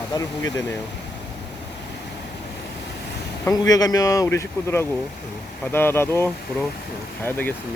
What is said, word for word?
바다를 보게 되네요. 한국에 가면 우리 식구들하고 바다라도 보러 가야 되겠습니다.